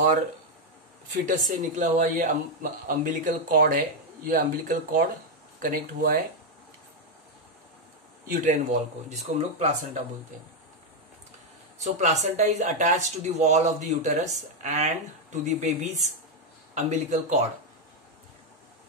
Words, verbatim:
और फीटस से निकला हुआ ये अम्बिलिकल कॉर्ड है, ये अम्बिलिकल कॉर्ड कनेक्ट हुआ है यूट्राइन वॉल को, जिसको हम लोग प्लासेंटा बोलते हैं। सो placenta is attached to the wall of the uterus and to the babies umbilical cord.